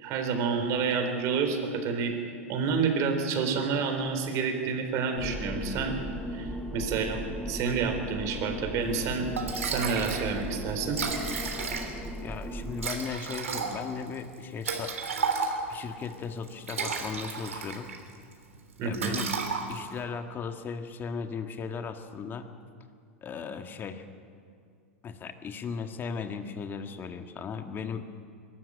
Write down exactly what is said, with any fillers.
Her zaman onlara yardımcı oluyoruz fakat, hani, onların da biraz çalışanları anlaması gerektiğini falan düşünüyorum. Sen mesela senin de yaptığın iş var tabii. Hani, sen sen neler söylemek istersin? Ya şimdi ben de şey ben de bir şey sa- bir şirkette satış departmanında çalışıyorum. Hı Ya hı. benim işle alakalı sevip sevmediğim şeyler aslında eee, şey mesela işimle sevmediğim şeyleri söyleyeyim sana. Benim